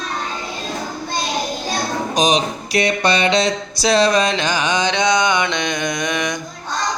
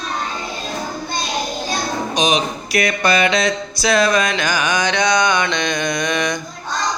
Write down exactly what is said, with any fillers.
ഒക്കെ പടച്ചവനാരാണ്?